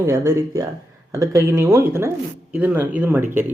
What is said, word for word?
ಯಾವುದೇ ರೀತಿ ಅದಕ್ಕಾಗಿ ನೀವು ಇದನ್ನು ಇದನ್ನು ಇದು ಮಾಡಿಕೇರಿ